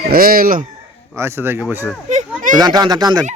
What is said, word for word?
এই লো আচ্ছা দেখে বসে টান টান টান দেন